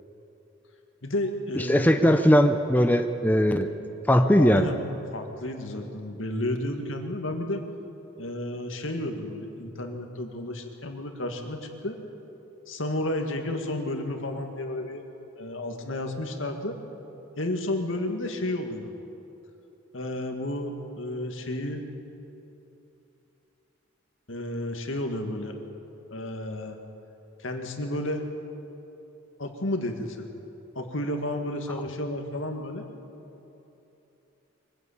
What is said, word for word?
Bir de İşte efektler e, falan böyle e, farklıydı yani. tabii farklıydı zaten. Belli ediyordu kendini. Ben bir de e, şey gördüm böyle internette dolaşırken böyle karşıma çıktı. Samurai Jack'in son bölümü falan diye böyle bir e, altına yazmışlardı. En son bölümde şey oluyor. E, bu e, şeyi e, şey oluyor böyle e, kendisini böyle Aku mu dedin sen? Aku'yla falan böyle savaşıyorlar falan böyle.